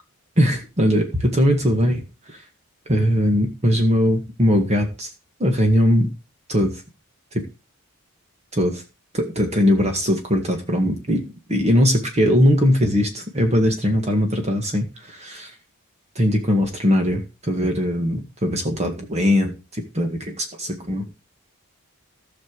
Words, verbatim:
Olha, eu também estou bem, eh, mas o meu, o meu gato arranhou-me todo. Tipo, todo. T- t- Tenho o braço todo cortado para um. E, e eu não sei porque, ele nunca me fez isto. É bué de estranho ele estar-me a tratar assim. Tenho de ir com ele ao veterinário para ver, eh, para ver se ele está doente, tipo, para ver o que é que se passa com ele.